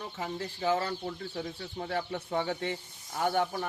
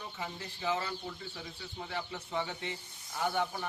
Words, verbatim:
खानदेश गावरान पोल्ट्री सर्व्हिसेसमध्ये आपलं स्वागत आहे। आज आपण